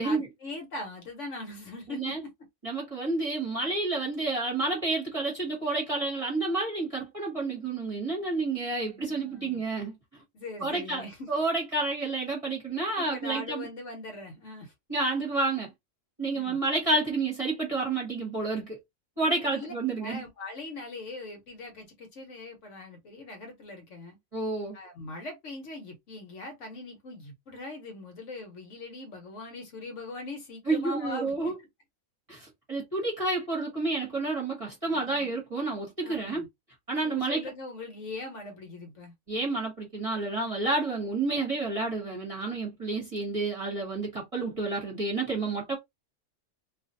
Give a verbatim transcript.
அதேதான். அதுதான் நானும் என்ன, சொல்றேன். நமக்கு வந்து மழையில வந்து அ மழை பெய்யறதுக்கு அதாச்சும் இந்த கோடைக்காலங்கள் அந்த மாரி நீங்க கற்பனை பண்ணிக்கணுங்க. என்னங்க நீங்க இப்படி சொல்லிப்புட்டீங்க. சரி, கோடைக்கா சரிங்க. கோடைக்காலங்கள்ல என்ன பண்ணிக்கணும்னா, இப்ப லைட்டா நானும் வந்து வந்துர்றேன். அ. அதுக்கு வாங்க. நீங்க ம ம். மழைக்காலத்துக்கு நீங்க சரிப்பட்டு வரமாட்டீங்க போல இருக்கு. கோடை காலத்துக்கு இல்லங்க. வந்துருங்க. மழைனாலே எப்படின்னா கச்சு கச்சுன்னு இப்ப நான் பெரிய நகரத்துல இருக்கேன். ஓ! அ மழை பெஞ்சா எப்ப எங்கேயாவது தண்ணி நிக்கும். எப்புட்றா இது முதல்ல வெயிலடி பகவானே! சூரிய பகவானே சீக்கிரமா வா! ஐய்யய்யோ! அப்படின்னு. அது துணி காய போடுறதுக்குமே எனக்குன்னா ரொம்ப கஷ்டமா தான் இருக்கும். நான் ஆ. ஒத்துக்கிறேன். ஆனா அந்த இப்ப மழைக்க சொல்லுங்க உங்களுக்கு ஏன் மழை பிடிக்குது இப்ப? ஏன் மழை பிடிக்கும்னா, அதுலலாம் விளையாடுவேங்க. உண்மையாவே விளையாடுவேங்க. நானும் என் பிள்ளையும் சேர்ந்து, அதுல வந்து கப்பல் உட்டு விளையாடுறது. என்ன தெரியுமா? மொட்ட